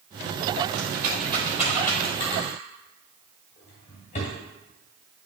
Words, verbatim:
(no speech)